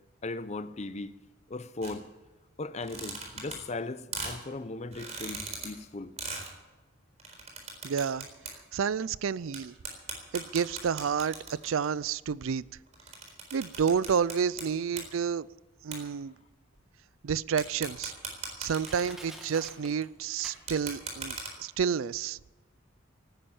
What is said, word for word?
I didn't want T V or phone or anything. Just silence, and for a moment it felt peaceful. Yeah, silence can heal. It gives the heart a chance to breathe. We don't always need uh, mm, distractions. Sometimes we just need still mm, stillness.